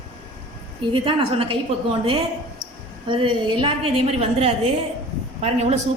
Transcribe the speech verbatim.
இதுதான் நான் சொன்ன கைப்பக்குவம். ஒரு எல்லாருக்கும் இதே மாதிரி வந்துடாது பாருங்கள், எவ்வளோ சூப்பர்.